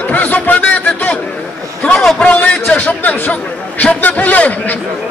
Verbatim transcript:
Призупинити тут кровопролиття, щоб не, щоб, щоб не було